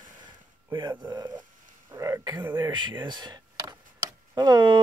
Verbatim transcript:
We have the raccoon. There she is. Hello.